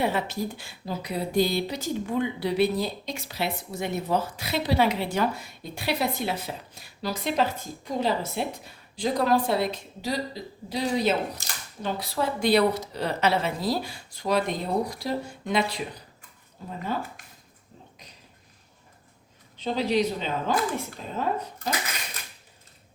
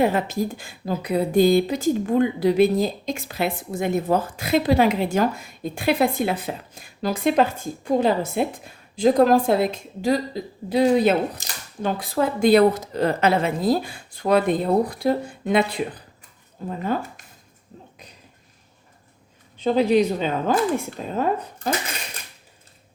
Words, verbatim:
rapide, donc euh, des petites boules de beignets express, vous allez voir, très peu d'ingrédients et très facile à faire. Donc c'est parti pour la recette. Je commence avec deux, deux yaourts, donc soit des yaourts euh, à la vanille, soit des yaourts nature. Voilà. J'aurais dû les ouvrir avant, mais c'est pas grave. Hop.